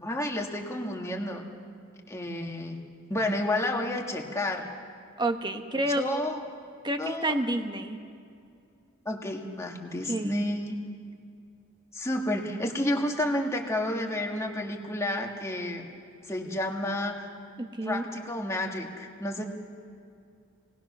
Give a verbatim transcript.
Ay, la estoy confundiendo. Eh, bueno, igual la voy a checar. Ok, creo, Yo, creo que está en no. Disney. Ok, va, Sí. Disney. Súper. Es que yo justamente acabo de ver una película que se llama Ok. Practical Magic. No sé,